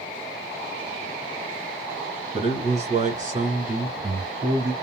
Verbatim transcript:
But it was like some deep and holy